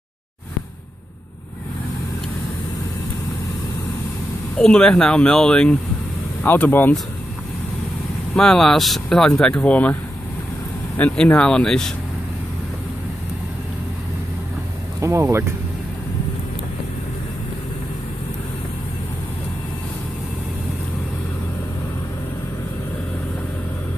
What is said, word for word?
Onderweg naar een melding. Autobrand. Maar helaas, het houdt niet trekken voor me. En inhalen is onmogelijk.